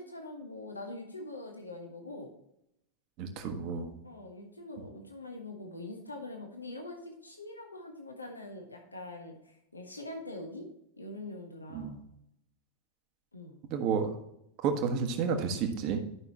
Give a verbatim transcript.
처럼 뭐 나도 유튜브 되게 많이 보고 유튜브. 어 유튜브 엄청 많이 보고 뭐 인스타그램 근데 이런 건 사실 취미라고 하기보다는 약간 그냥 시간 때우기 이런 음. 용도라. 음. 근데 뭐 그것도 사실 취미가 될 수 있지.